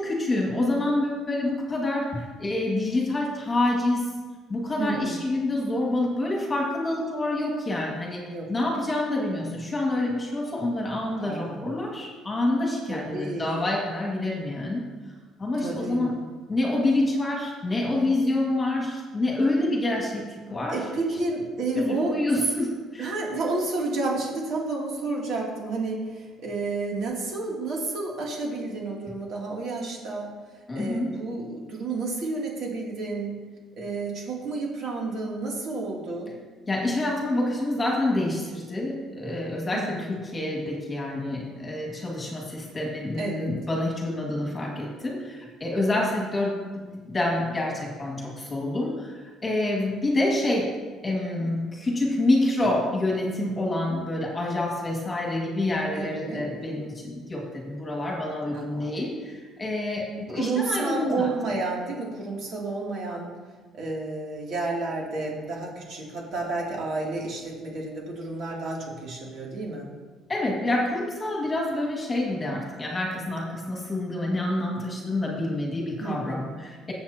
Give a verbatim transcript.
küçüğüm. O zaman böyle bu kadar, eee, dijital taciz, bu Hı kadar iş hı. yerinde zorbalık, böyle farkındalıklar yok yani. Hani, ne Yok. yapacağını da bilmiyorsun. Şu an öyle bir şey olsa onları anında Aynen. raporlar, anında şikâyet ederim. Tabii. Davaya kadar giderim yani. Ama işte o Tabii. zaman ne o bilinç var, ne o vizyon var, ne öyle bir gerçeklik var. E, peki, eee, Üzülüp o uyuyorsun. Ha, onu soracağım. Şimdi tam da onu soracaktım. Hani, eee, nasıl nasıl aşabildin o durumu daha o yaşta? Hı hı. Eee, bu durumu nasıl yönetebildin? Eee, çok mu yıprandın? Nasıl oldu? Ya, iş hayatıma bakışımı zaten değiştirdi. Eee, özellikle Türkiye'deki yani, eee, çalışma sisteminin Evet. bana hiç uymadığını fark ettim. Eee, özel sektörden gerçekten çok soğudum. Eee, bir de şey, emm, küçük mikro yönetim olan böyle ajans vs. gibi Hı yerleri hı. de benim için "Yok." dedim, "Buralar bana uygun Tamam. değil." Eee, bu işten Kurumsal ayrıldım zaten. olmayan, değil mi? Kurumsal olmayan, eee, yerlerde daha küçük hatta belki aile işletmelerinde bu durumlar daha çok yaşanıyor, değil mi? Evet, ya, kurumsal biraz böyle şey bir de artık, yani, herkesin arkasına sığındığı ve ne anlam taşıdığını da bilmediği bir Hı hı. kavram. E